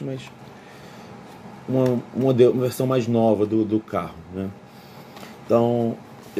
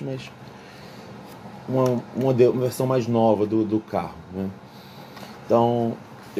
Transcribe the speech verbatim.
mas uma, uma, uma versão mais nova do, do carro, né? Então